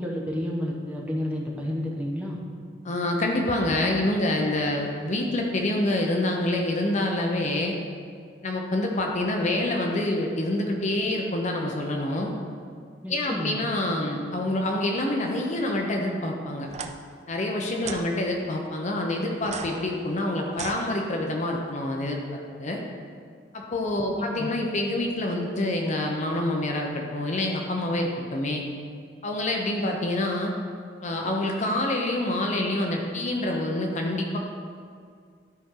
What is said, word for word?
உள்ள பெரியவங்களுக்கு அப்படிங்கிறத என்ட்ட பகிர்ந்துக்கிறீங்களா? ஆ கண்டிப்பாங்க. இவங்க இந்த வீட்ல பெரியவங்க இருந்தாங்களே இருந்தாலுமே, நமக்கு வந்து பார்த்தீங்கன்னா, வேலை வந்து இருந்துகிட்டே இருக்குன்னு தான் நம்ம சொல்லணும். ஏன் நிச்சயமா. அப்டின்னா, அவங்க அவங்க எல்லாமே நெறைய நம்மள்ட்ட எதிர்பார்ப்பாங்க. நெறைய விஷயங்கள் நம்மள்ட்ட எதிர்பார்ப்பாங்க. அந்த எதிர்பார்ப்பு எப்டி இருக்கும்னா, அவங்கள பராமரிக்கிற விதமா இருக்கணும் அந்த எதிர்பார்ப்பு. அப்போ கண்டிப்பா. பார்த்தீங்கன்னா, இப்ப எங்க வீட்ல வந்துட்டு எங்க மாமனார், மாமியாரா இருக்கட்டும், இல்ல எங்க அப்பா, அம்மாவே இருக்கட்டுமே, அவங்கலாம் எப்டின்னு பார்த்தீங்கன்னா, அ அவங்களுக்கு காலையிலயும், மாலையிலயும் அந்த டீன்ற ஒண்ணு கண்டிப்பா